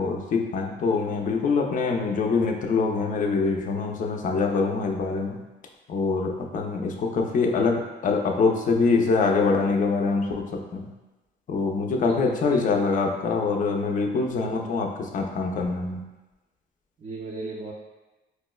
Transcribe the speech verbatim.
सीख पाएँ। तो मैं बिल्कुल अपने जो भी मित्र लोग हैं मेरे विदेशों में उनसे मैं साझा करूँगा इस बारे में, और अपन इसको काफ़ी अलग अप्रोच से भी इसे आगे बढ़ाने के बारे में सोच सकते हैं। तो मुझे काफ़ी अच्छा विचार लगा आपका, और मैं बिल्कुल सहमत हूँ आपके साथ काम करने में। जी, मेरे लिए बहुत